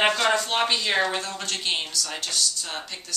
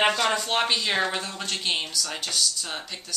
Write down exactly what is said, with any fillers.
I've got a floppy here with a whole bunch of games. I just uh, picked this